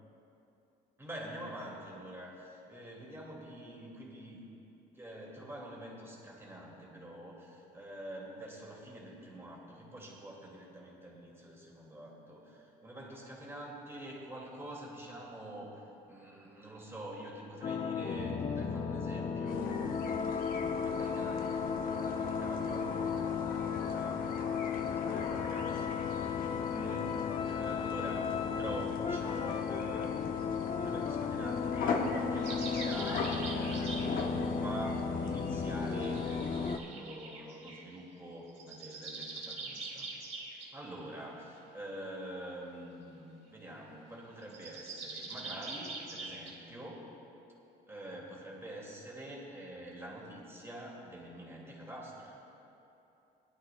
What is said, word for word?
Bene, andiamo avanti allora. Eh, vediamo di quindi eh, trovare un evento scatenante però eh, verso la fine del primo atto che poi ci porta direttamente all'inizio del secondo atto. Un evento scatenante, qualcosa diciamo, mh, non lo so, io ti potrei dire, ti potrei fare un esempio americano, eh, allora, però diciamo eh, un evento scatenante che qualcosa sia eh, che fa iniziare lo, lo sviluppo del, del protagonista. Allora, ehm, vediamo quale potrebbe essere. Magari, per esempio, eh, potrebbe essere eh, la notizia dell'imminente catastrofe.